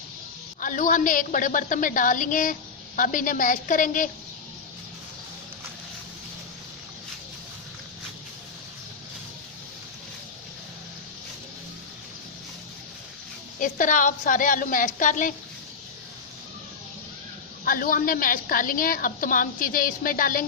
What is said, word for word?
आलू हमने एक बड़े बर्तन में डाल लिए हैं, अब इन्हें मैश करेंगे। इस तरह आप सारे आलू मैश कर लें। आलू हमने मैश कर लिए हैं, अब तमाम चीज़ें इसमें डालेंगे।